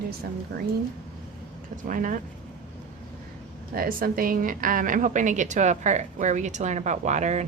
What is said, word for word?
Do some green, because why not? That is something um, I'm hoping to get to a part where we get to learn about water